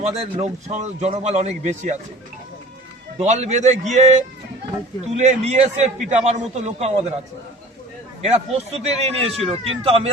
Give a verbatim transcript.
আমাদের লোক জনবল অনেক বেশি আছে, দল বেঁধে গিয়ে তুলে নিয়ে এসে পিটাবার মতো লোক আমাদের আছে। এরা প্রস্তুতি নিয়ে নিয়েছিল, কিন্তু আমি